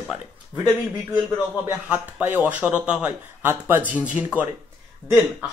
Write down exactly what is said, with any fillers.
পারে। Vitamin B twelve এর অভাবে হাত পায়ে অসারতা হয়, হাত পা ঝিনঝিন করে। দেন